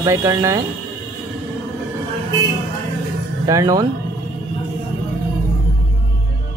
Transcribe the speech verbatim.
Bye करना है, turn on.